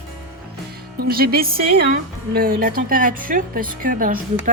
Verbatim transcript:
Donc j'ai baissé hein, le, la température parce que ben, je ne veux pas